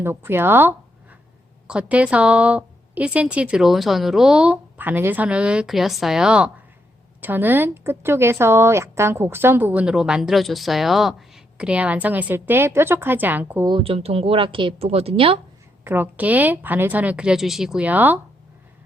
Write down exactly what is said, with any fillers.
놓고요. 겉에서 일 센티미터 들어온 선으로 바느질 선을 그렸어요. 저는 끝쪽에서 약간 곡선 부분으로 만들어 줬어요. 그래야 완성했을 때 뾰족하지 않고 좀 동그랗게 예쁘거든요. 그렇게 바늘선을 그려주시고요.